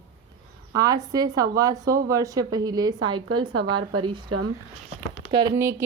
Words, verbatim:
आज से सवा सौ वर्ष पहले साइकिल सवार परिश्रम करने के